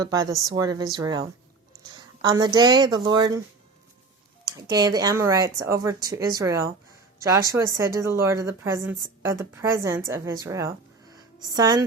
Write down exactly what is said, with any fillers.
by the sword of Israel. On the day the Lord gave the Amorites over to Israel, Joshua said to the Lord of the presence of the presence of Israel, Sun,